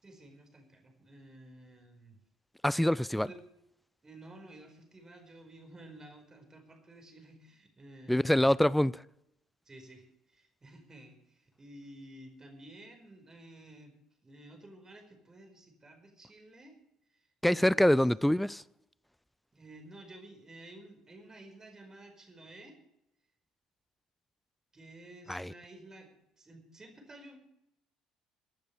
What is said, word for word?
Sí, sí, no es tan caro. Eh, ¿Has ido al festival? de- eh, no, no he ido al festival, yo vivo en la otra, otra parte de Chile. ¿Vives en la Eh, otra punta? sí, sí. Y también eh, eh, otros lugares que puedes visitar de Chile. ¿Qué hay cerca de donde tú vives? Eh, no, yo vi, eh, hay un, hay una isla llamada Chiloé, que es Ay, una isla, sie- siempre está lloviendo.